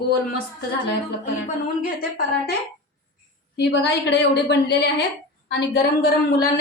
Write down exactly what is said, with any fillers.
गोल मस्त झालाय आपला पराठा. बनवून घेते पराठे. ही बघा इकडे एवढे बनलेले आहेत आणि गरम गरम मुलांना